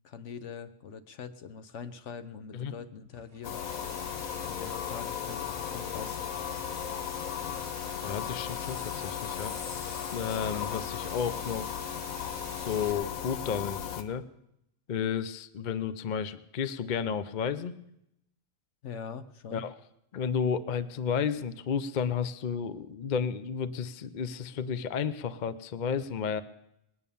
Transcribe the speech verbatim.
Kanäle oder Chats irgendwas reinschreiben und mit den Mhm. Leuten interagieren. Ich denke, Tagebuch ist schon krass. Ja, das stimmt schon tatsächlich, ja. Ähm, was ich auch noch so gut darin finde, ist, wenn du zum Beispiel, gehst du gerne auf Reisen? Ja, Ja. schon. Wenn du halt Reisen tust, dann hast du, dann wird es, ist es für dich einfacher zu reisen, weil